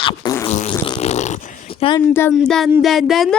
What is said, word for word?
Dun dun dun dun dun.